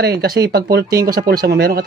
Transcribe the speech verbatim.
Kasi pag pulting ko sa pulsa mo, meron ka